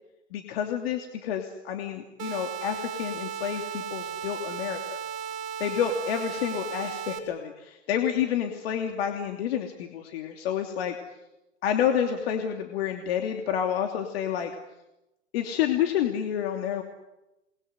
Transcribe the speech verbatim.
because of this. Because I mean, you know, African enslaved peoples built America. They built every single aspect of it. They were even enslaved by the indigenous peoples here. So it's like I know there's a place where th- we're indebted, but I will also say like it shouldn't we shouldn't be here on their